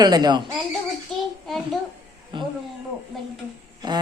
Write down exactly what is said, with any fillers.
ഉണ്ടല്ലോ